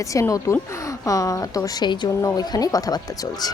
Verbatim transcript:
নতুন, তো সেই জন্য ওইখানেই কথাবার্তা চলছে।